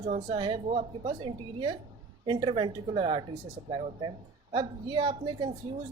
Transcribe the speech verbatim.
जो सा है वो आपके पास इंटीरियर इंटरवेंट्रिकुलर आर्टरी से सप्लाई होता है। अब ये आपने कंफ्यूज